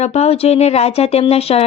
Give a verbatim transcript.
પ્રભાવ જોઈને રાજા તેમના શરણ